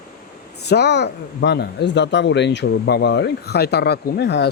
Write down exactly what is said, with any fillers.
Սա բանը, այս դատավոր է ինչ որ բավարարենք, խայտարակում է